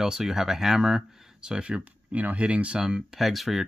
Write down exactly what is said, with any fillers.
Also, you have a hammer. So if you're, you know, hitting some pegs for your